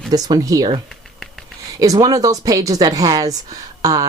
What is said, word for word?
this one here, is one of those pages that has uh,